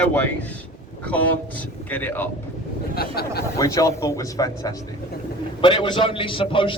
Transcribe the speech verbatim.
Airways can't get it up, which I thought was fantastic. But it was only supposed